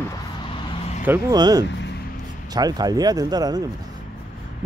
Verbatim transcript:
결국은 잘 관리해야 된다라는 겁니다.